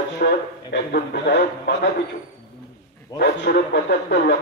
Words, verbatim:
একজন বিধায়ক মাথা পিছু বছরে পঁচাত্তর লক্ষ